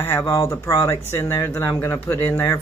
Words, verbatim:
I have all the products in there that I'm going to put in there